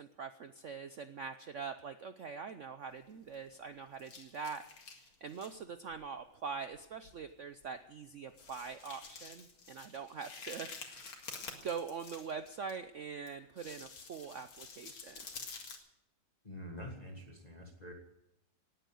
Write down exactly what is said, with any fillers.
and preferences and match it up. Like, okay, I know how to do this. I know how to do that. And most of the time I'll apply, especially if there's that easy apply option and I don't have to go on the website and put in a full application. Mm, that's interesting. That's good.